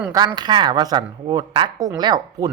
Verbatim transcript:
การค้าว่าสั่นโอ้ตักกุ้งแล้วพุ่น